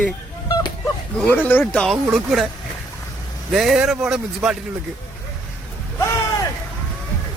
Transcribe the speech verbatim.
കൂടല്ലൂർ ടൗണിൽ കൂടെ നേരെ പോണെ മുനിസിപ്പാലിറ്റിൻ്റെ ഉള്ളിലേക്ക്.